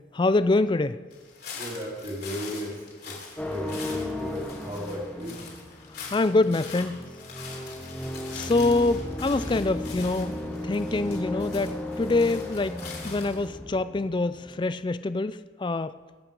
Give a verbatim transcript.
How's it going today? Good afternoon. How about you? I'm good, my friend. So I was kind of, you know, thinking, you know, that today, like when I was chopping those fresh vegetables, uh,